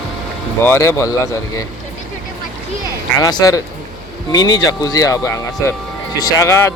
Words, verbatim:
बरे भरला सारखे हांगासर मिनी जाकुजी हा हांगासर सुशेगाद